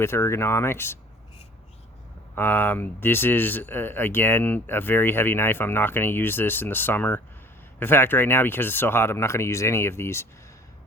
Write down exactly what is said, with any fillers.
with ergonomics. Um, this is, uh, again, a very heavy knife. I'm not going to use this in the summer. In fact, right now, because it's so hot, I'm not going to use any of these.